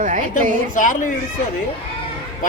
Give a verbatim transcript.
అయితే మూడు సార్లు ఇడుస్తుంది